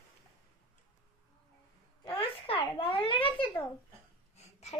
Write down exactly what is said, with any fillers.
নমস্কার, ভালো লেগেছে তো?